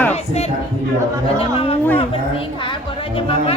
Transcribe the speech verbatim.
สิบทันทีเดียวนะครับ